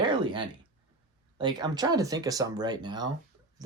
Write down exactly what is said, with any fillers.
barely any. Like, I'm trying to think of some right now